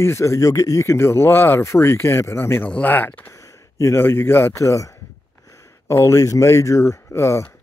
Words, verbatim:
Uh, you'll get, you can do a lot of free camping. I mean, a lot. You know, you got uh, all these major uh,